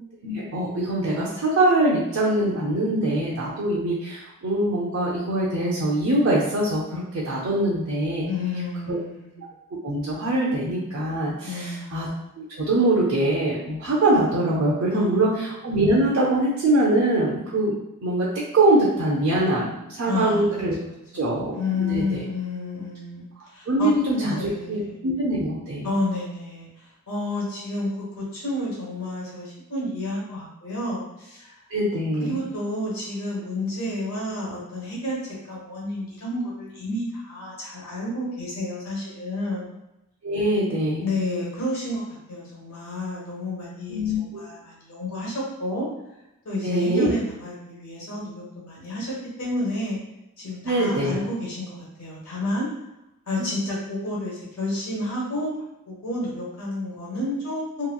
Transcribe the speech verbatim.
예 어 이건 내가 사과할 입장은 맞는데 나도 이미 음 뭔가 이거에 대해서 이유가 있어서 그렇게 놔뒀는데 그걸 묻지 음. 않고 먼저 화를 내니까 네. 아 저도 모르게 음 화가 나더라고요. 그래서 물론 어 미안하다고는 했지만은 그 뭔가 띠꺼운 듯한 미안함, 아 사과를 그쵸, 그쵸. 했죠. 네네. 음 음. 그런 아 일이 좀 자주 있으면 좀 네네. 힘드네요. 네. 어 네네. 어 지금 그 고충을 정말 저 십분이 이해할 것 같고요. 그리고 네네. 또 지금 문제와 어떤 해결책과 원인 이런 거를 이미 다 잘 알고 계세요 사실은. 네네. 네. 그러신 것 같아요 정말. 너무 많이 음. 정말 많이 연구하셨고 또 이제 네. 해결해 나가기 위해서 노력도 많이 하셨기 때문에 지금 다 네네. 알고 계신 것 같아요. 다만 아 진짜 고거를 이제 결심하고 바꾸고 노력하는 거는 쪼끔